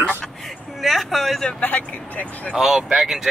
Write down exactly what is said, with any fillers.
No, it's a back injection. Oh, back injection.